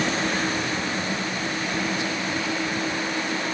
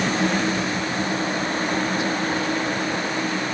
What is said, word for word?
(no speech)